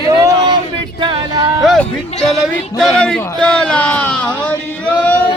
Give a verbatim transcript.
Vitthala Vitthal Vitthal Vitthala Hari Om.